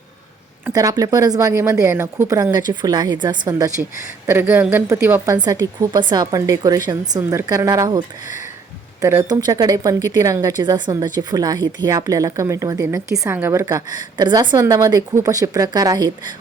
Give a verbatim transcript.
तर आपल्या परसबागेमध्ये आहे ना खूप रंगाची फुलं आहेत जास्वंदाची. तर ग गणपती बाप्पांसाठी खूप असं आपण डेकोरेशन सुंदर करणार आहोत. तर तुमच्याकडे पण किती रंगाची जास्वंदाची फुलं आहेत हे आपल्याला कमेंटमध्ये नक्की सांगा बरं का. तर जास्वंदामध्ये खूप असे प्रकार आहेत.